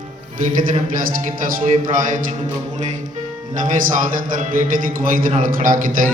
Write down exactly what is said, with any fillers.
ਬੇਟੇ ਤੇ ਨੇ ਬਲੈਸਡ ਕੀਤਾ। ਸੋ ਇਹ ਭਰਾ ਹੈ ਜਿਹਨੂੰ ਪ੍ਰਭੂ ਨੇ ਨਵੇਂ ਸਾਲ ਦੇ ਅੰਦਰ ਬੇਟੇ ਦੀ ਗਵਾਹੀ ਦੇ ਨਾਲ ਖੜਾ ਕੀਤਾ।